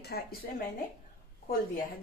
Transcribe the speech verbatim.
था, इसमें मैंने खोल दिया है।